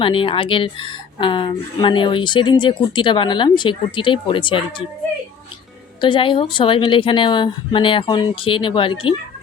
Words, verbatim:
মানে আগের মানে ওই সেদিন যে কুর্তিটা বানালাম সেই কুর্তিটাই পরেছে আর কি। তো যাই হোক, সবাই মিলে এখানে মানে এখন খেয়ে নেবো আর কি।